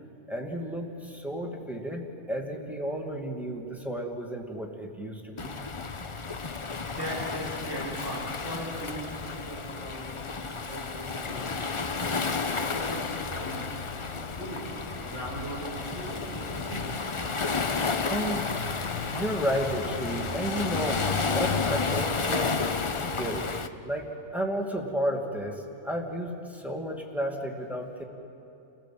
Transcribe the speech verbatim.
and he looked so defeated as if he already knew the soil wasn't what it used to be. That is scary part. Honestly, And you're right, actually. And you know what's special? Guilt. Like, I'm also part of this. I've used so much plastic without thinking.